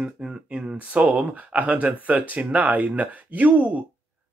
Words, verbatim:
in, in Psalm one hundred thirty-nine, you